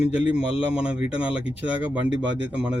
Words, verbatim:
నుంచి మళ్ళీ మనం రిటర్న్ వాళ్ళకి ఇచ్చేదాకా బండి బాధ్యత మనది.